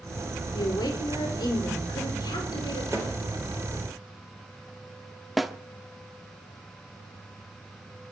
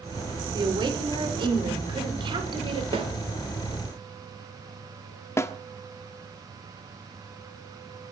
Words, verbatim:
The Awakener England could have captivated.